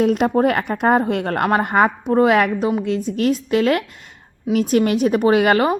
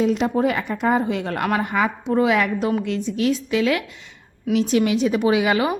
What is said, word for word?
তেলটা পড়ে একাকার হয়ে গেল, আমার হাত পুরো একদম গিজ গিজ তেলে নিচে মেঝেতে পড়ে গেল।